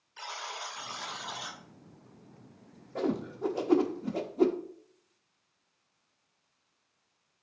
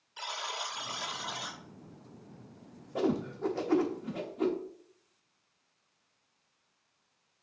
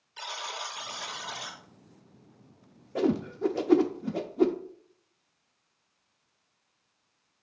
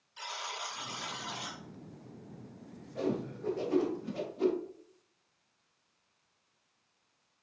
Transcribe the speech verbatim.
(no speech)